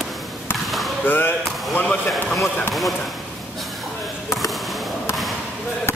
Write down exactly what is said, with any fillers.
Good. One more time. One more time. One more time.